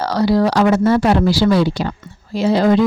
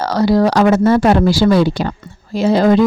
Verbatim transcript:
ഒരു അവിടെ നിന്ന് പെർമിഷൻ മേടിക്കണം. ഒരു